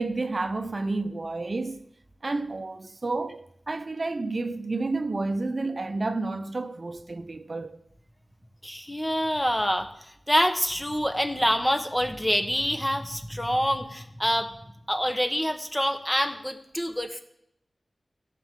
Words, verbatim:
like they have a funny voice, and also I feel like give, giving them voices they'll end up non-stop roasting people. Yeah, that's true. And llamas already have strong, uh, already have strong. I'm good, too good